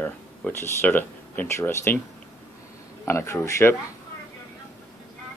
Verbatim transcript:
which is sort of interesting on a cruise ship.